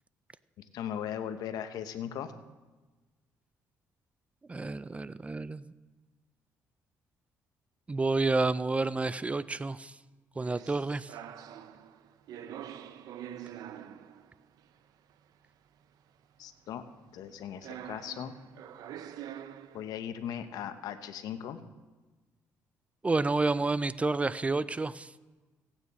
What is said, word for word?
Listo, me voy a devolver a G cinco. A ver, a ver, a ver. Voy a moverme a F ocho con la torre. Listo, entonces en ese caso voy a irme a H cinco. Bueno, voy a mover mi torre a G ocho.